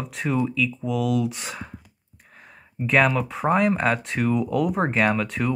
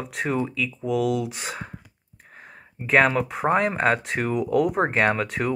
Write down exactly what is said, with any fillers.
two equals gamma prime at two over gamma two.